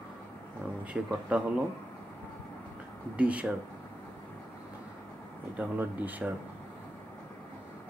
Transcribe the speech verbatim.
সেই কর্ডটা হলো D sharp, এটা হলো ডি শার্প।